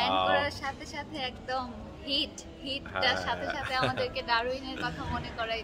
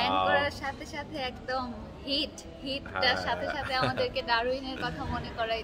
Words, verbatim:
plan করার সাথে সাথে একদম হিট হিটটার সাথে সাথে আমাদেরকে ডারউইনের কথা মনে করাই